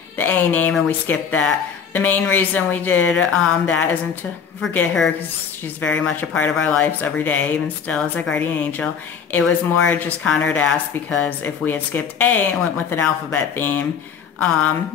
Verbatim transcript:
the A name and we skipped that. The main reason we did um, that isn't to forget her, because she's very much a part of our lives every day, even still as a guardian angel. It was more just Conrad asked, because if we had skipped A and went with an alphabet theme, um,